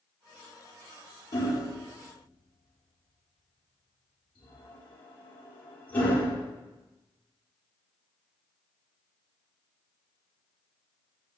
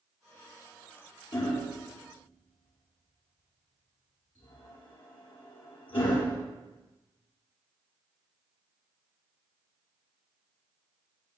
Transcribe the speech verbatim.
(no speech)